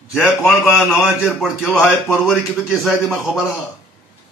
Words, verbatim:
जे कोण कोणा नांवाचेर पण केलो आहा परवरी कितें केस आहाय ती म्हाका खबर आहा.